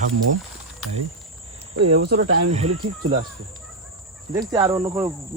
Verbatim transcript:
half মোম এই এবছর টাইম হলে ঠিক চলে আসছে দেখছি আর অন্য কোনো